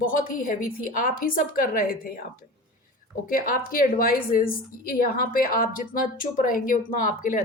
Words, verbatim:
बहुत ही हैवी थी, आप ही सब कर रहे थे यहाँ पे। ओके, आपकी एडवाइस इज यहाँ पे आप जितना चुप रहेंगे उतना आपके लिए